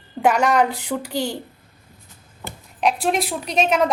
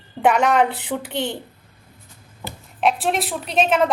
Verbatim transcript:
দালাল শুটকি। অ্যাকচুয়ালি শুটকিকে কেন